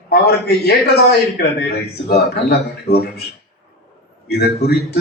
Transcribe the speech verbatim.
அவருக்கு ஏற்றதாக இருக்கிறது. நல்லா ஒரு நிமிஷம் இதை குறித்து